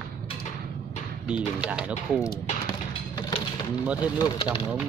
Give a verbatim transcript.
đi đường dài nó khô mất hết nước ở trong nó